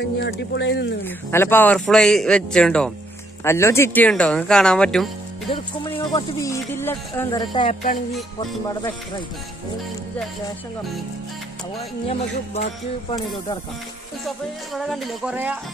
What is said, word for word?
നല്ല പവർഫുൾ ആയി വെച്ചിട്ടുണ്ടോ, നല്ല ചിറ്റിയുണ്ടോ കാണാൻ പറ്റും. ഇതെടുക്കുമ്പോ നിങ്ങൾ കുറച്ച് വീതിയുള്ള എന്താ പറയുക ടാപ്പാണെങ്കിൽ കുറച്ചും പാടെ ബെറ്റർ ആയിരിക്കും. ലേശം കമ്മി. അപ്പൊ ഇനി നമുക്ക് ബാക്കി പണിയിലോട്ട് ഇറക്കാം. ഇവിടെ കണ്ടില്ലേ കൊറേ